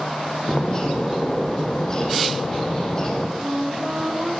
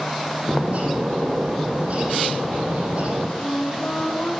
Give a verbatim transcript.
(no speech)